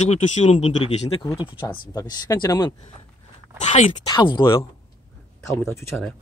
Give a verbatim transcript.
가죽을 또 씌우는 분들이 계신데 그것도 좋지 않습니다. 시간 지나면 다 이렇게 다 울어요. 다 옵니다. 좋지 않아요?